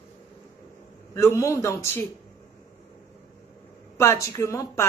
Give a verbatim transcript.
Le monde entier, particulièrement par